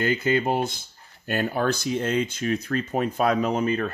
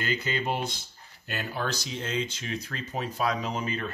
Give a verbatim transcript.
A cables and R C A to three point five millimeter